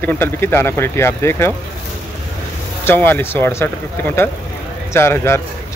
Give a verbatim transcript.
Quintal बिकी। दाना quality आप देख रहे हो, चौवालीस सौ अड़सठ रुपये प्रति कुंटल, चार हज़ार